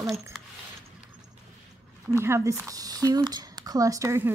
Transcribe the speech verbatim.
like, we have this cute cluster here.